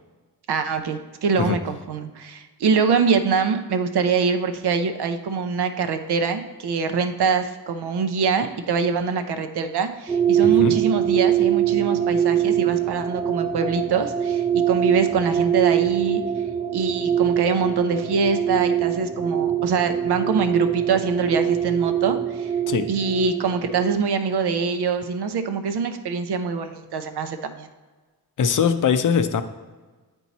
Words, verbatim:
Ah, ok, es que luego me Ujú. confundo. Y luego en Vietnam me gustaría ir porque hay, hay como una carretera que rentas como un guía y te va llevando en la carretera y son Ujú. muchísimos días y hay muchísimos paisajes y vas parando como en pueblitos y convives con la gente de ahí y como que hay un montón de fiesta y te haces como, o sea, van como en grupito haciendo el viaje este en moto Sí. y como que te haces muy amigo de ellos y no sé, como que es una experiencia muy bonita, se me hace también. Esos países están